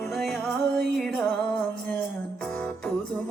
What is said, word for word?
തുണയായിടാം ഞാൻ പുതുമ